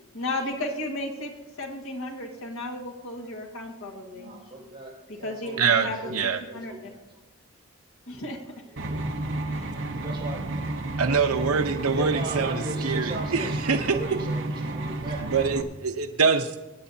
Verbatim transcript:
No, because you made seventeen hundred, so now it will close your account probably. Because you yeah, have yeah. I know the wording, the wording sounded scary, but it, it does